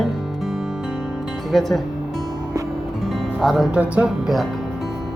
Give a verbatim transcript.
ঠিক আছে। আর ওইটা হচ্ছে ব্যাক।